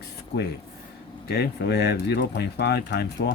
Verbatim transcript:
squared. Okay, so we have zero point five times four